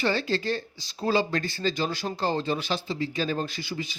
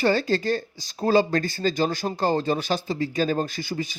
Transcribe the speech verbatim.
কেকে school of মেডিসিনের জনসংখ্যা ও জনস্বাস্থ্য বিজ্ঞান এবং শিশু বিশ্লেষণ